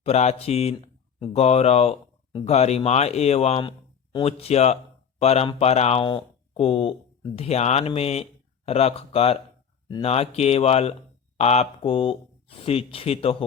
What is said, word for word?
प्राचीन, गौरव, गरिमा एवं उच्च परंपराओं को ध्यान में रखकर न केवल आपको शिक्षित हो